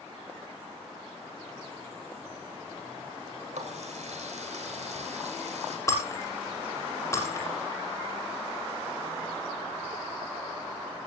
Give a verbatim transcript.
(no speech)